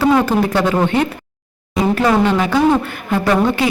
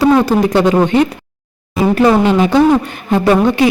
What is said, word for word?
అర్థమవుతుంది కదా రోహిత్. ఇంట్లో ఉన్న నగలను ఆ దొంగకి